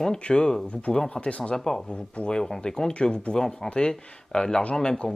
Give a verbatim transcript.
compte que vous pouvez emprunter sans apport. Vous, vous pouvez vous rendre compte que vous pouvez emprunter euh, de l'argent même quand